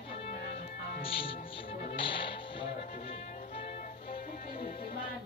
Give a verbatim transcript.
ทำงานทำ